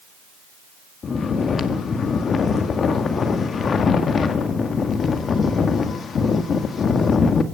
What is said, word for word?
(no speech)